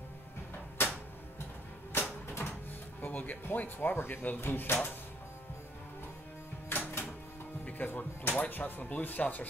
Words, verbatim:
But we'll get points while we're getting those blue shots. Because we're, the white shots and the blue shots are